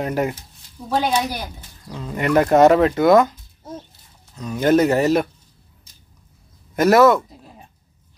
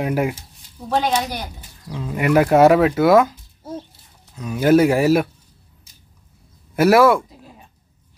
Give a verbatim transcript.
ఎండ ఎండకు ఆరబెట్టు. ఎల్లుగా ఎల్లు ఎల్లు